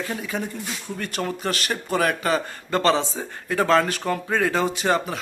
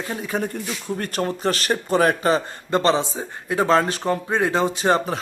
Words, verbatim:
দেখেন এখানে কিন্তু খুবই চমৎকার শেপ করা একটা ব্যাপার আছে। এটা বার্নিশ কমপ্লিট। এটা হচ্ছে আপনার